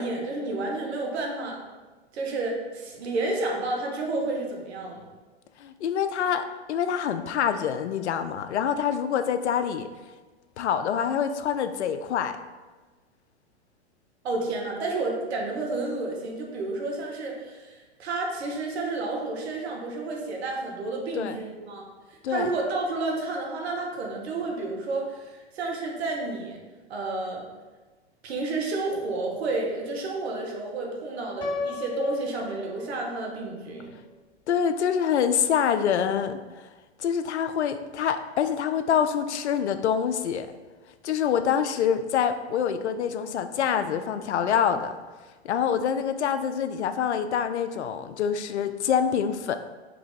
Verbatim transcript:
演，就是你完全没有办法就是联想到他之后会是怎么样的。因为他因为他很怕人，你知道吗？然后他如果在家里跑的话，他会窜得贼快。哦天哪！但是我感觉会很恶心。就比如说像是他其实像是老鼠身上不是会携带很多的病菌吗？他如果到处乱窜的话，那他可能就会比如说像是在你呃平时生活会就生活的时候会碰到的一些东西上面留下他的病菌。对，就是很吓人，就是他会他，而且他会到处吃你的东西。就是我当时在我有一个那种小架子放调料的，然后我在那个架子最底下放了一袋那种就是煎饼粉，